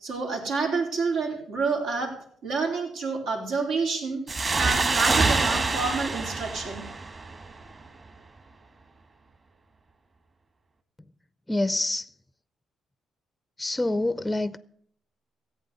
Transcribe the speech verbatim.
So, a tribal children grow up learning through observation and rather than formal instruction. Yes. So, like